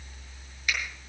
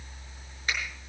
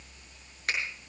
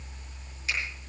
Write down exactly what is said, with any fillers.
(no speech)